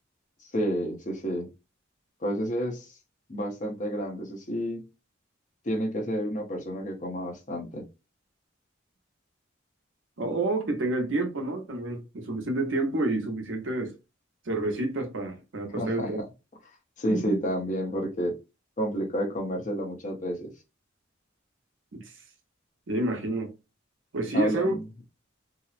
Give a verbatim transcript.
Sí, sí, sí. Pues eso sí es bastante grande. Eso sí tiene que ser una persona que coma bastante. O, o que tenga el tiempo, ¿no? También, el suficiente tiempo y suficientes cervecitas para, para pasar el tiempo. Sí, sí, también, porque complicado de comérselo muchas veces. Sí, imagino. Pues sí, es Hablan, algo.